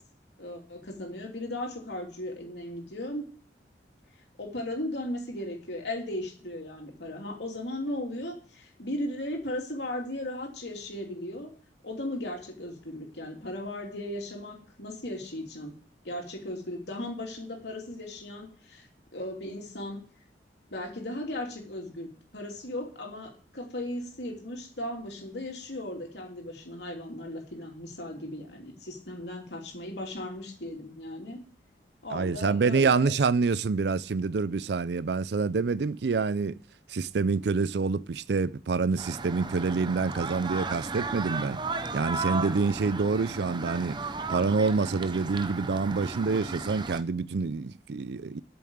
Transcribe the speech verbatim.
kazanıyor. Biri daha çok harcıyor, eline gidiyor. O paranın dönmesi gerekiyor. El değiştiriyor yani para. Ha, o zaman ne oluyor? Birileri parası var diye rahatça yaşayabiliyor. O da mı gerçek özgürlük? Yani para var diye yaşamak, nasıl yaşayacağım? Gerçek özgürlük. Daha başında parasız yaşayan bir insan belki daha gerçek özgür. Parası yok ama kafayı sıyırtmış, dağın başında yaşıyor orada kendi başına hayvanlarla filan, misal gibi yani. Sistemden kaçmayı başarmış diyelim yani. Orada Hayır, sen beni öyle. yanlış anlıyorsun biraz şimdi. Dur bir saniye. Ben sana demedim ki yani sistemin kölesi olup işte paranı sistemin köleliğinden kazan diye kastetmedim ben. Yani senin dediğin şey doğru şu anda. Hani paran olmasa da dediğin gibi dağın başında yaşasan kendi bütün